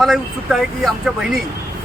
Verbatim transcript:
मला उत्सुकता आहे की आमच्या बहिणी